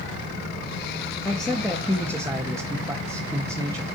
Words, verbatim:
I've said that human society is complex in its nature.